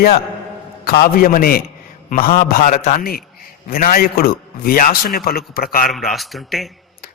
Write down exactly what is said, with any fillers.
కావ్యమనే మహాభారతాన్ని వినాయకుడు వ్యాసుని పలుకు ప్రకారం రాస్తుంటే